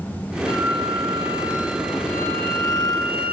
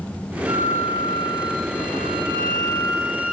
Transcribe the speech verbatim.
(no speech)